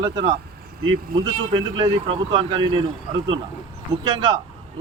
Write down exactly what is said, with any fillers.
ఆలోచన ఈ ముందు చూపు ఎందుకు లేదు ఈ ప్రభుత్వానికి అని నేను అడుగుతున్నా. ముఖ్యంగా